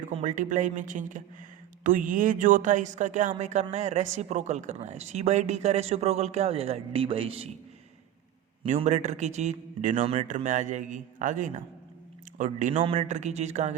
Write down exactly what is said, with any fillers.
को मल्टीप्लाई में चेंज किया, तो ये जो था इसका क्या हमें करना है, रेसिप्रोकल करना है। सी बाई डी का रेसिप्रोकल क्या हो जाएगा, डी बाई सी। न्यूमरेटर की चीज़ डिनोमिनेटर में आ जाएगी, आ गई ना, और डिनोमिनेटर की चीज़ कहाँ